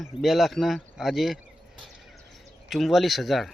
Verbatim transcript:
બે લાખના આજે ચુમ્વાલીસ હજાર